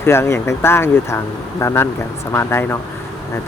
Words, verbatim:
เครื่องอย่างต่างๆอยู่ทางด้านนั้นก็สามารถได้เนาะ